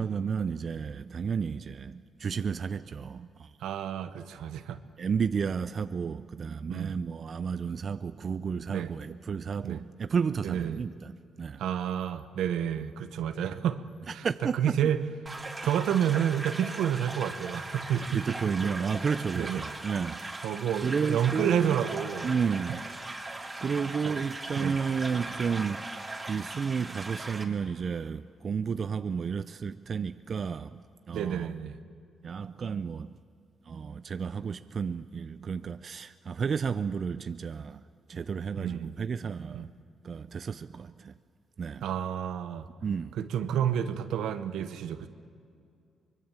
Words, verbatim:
그러면 이제 당연히 이제 주식을 사겠죠. 아, 그렇죠, 맞아요. 엔비디아 사고, 그 다음에 음. 뭐 아마존 사고, 구글 사고, 네. 애플 사고, 네. 애플부터 사거든요, 일단. 네. 아, 네네, 그렇죠, 맞아요. 그게 제일, 저 같다면은 일단 비트코인을 살 것 같아요. 비트코인이요? 아, 그렇죠, 그렇죠. 네. 저거 그리고, 연끌을 해서라도. 음. 그리고 일단은 좀, 이 스물다섯 살이면 이제 공부도 하고 뭐 이랬을 테니까, 어, 네네네. 약간 뭐, 어, 제가 하고 싶은 일, 그러니까 아, 회계사 공부를 진짜 제대로 해가지고 음. 회계사가 됐었을 것 같아. 네. 아, 음. 그 좀 그런 게 좀 답답한 게 있으시죠?